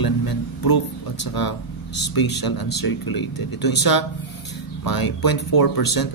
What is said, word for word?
alignment proof at saka spatial uncirculated. Itong isa may zero point four percent